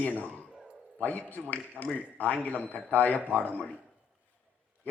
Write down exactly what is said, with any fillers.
பயிற்று மொழி தமிழ், ஆங்கிலம் கட்டாய பாடமொழி.